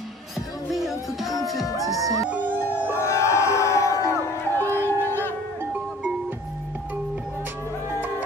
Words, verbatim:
Fill me up with confidence.